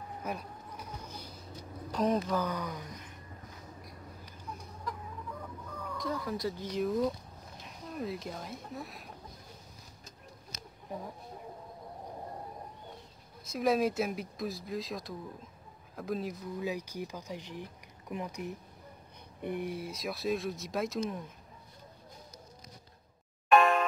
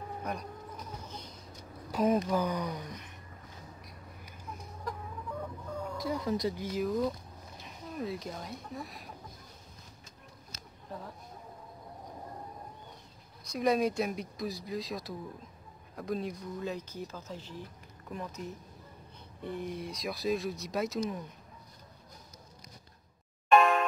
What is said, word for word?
Voilà. Bon ben... c'est la fin de cette vidéo. Je vais garer. Voilà. Si vous la mettez un big pouce bleu, surtout abonnez-vous, likez, partagez, commentez. Et sur ce, je vous dis bye tout le monde.